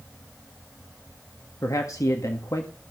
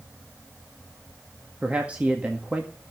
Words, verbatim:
Perhaps he had been quite